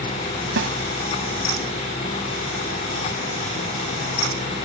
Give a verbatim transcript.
(no speech)